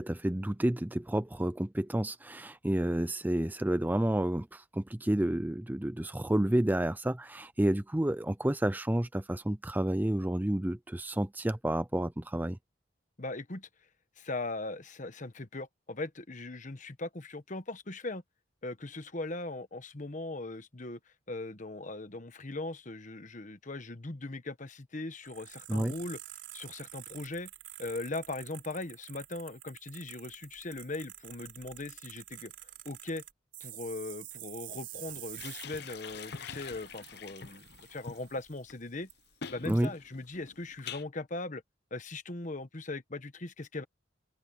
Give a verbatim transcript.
t'a fait douter de tes propres compétences et heu, c'est ça doit être vraiment, heu, compliqué de de de de se relever derrière ça et heu, du coup, heu, en quoi ça change ta façon de travailler aujourd'hui ou de te sentir par rapport à ton travail? Bah, écoute, ça ça ça me fait peur. En fait, je je ne suis pas confiant, peu importe ce que je fais, hein. Heu, que ce soit là, en en ce moment, heu, s de heu, dans, heu, dans mon freelance, je je tu vois, je doute de mes capacités sur, heu, certains Oui. rôles, sur certains projets. Heu, là, par exemple, pareil, ce matin, comme je t'ai dit, j'ai reçu, tu sais, le mail pour me demander si j'étais que OK pour, heu, pour, reprendre, deux semaines, heu, tu sais, heu, enfin pour, hem, faire un remplacement en C D D. Bah, même Oui. ça, je me dis: «Est-ce que je suis vraiment capable?» Heu, si je tombe, en plus avec ma tutrice, qu'est-ce qu'elle